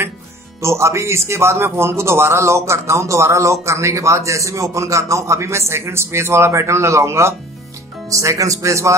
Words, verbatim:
तो अभी इसके बाद मैं फोन को दोबारा लॉक करता हूँ। दोबारा लॉक करने के बाद जैसे मैं ओपन करता हूँ, अभी मैं सेकंड स्पेस वाला बटन लगाऊंगा। सेकंड स्पेस वाला